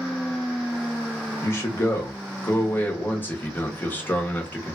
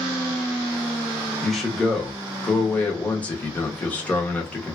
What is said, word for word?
You should go. Go away at once if you don't feel strong enough to continue.